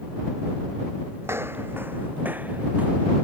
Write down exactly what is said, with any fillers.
(no speech)